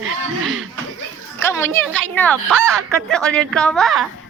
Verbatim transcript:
Kamu nya kain apa? Kata oleh kau ba?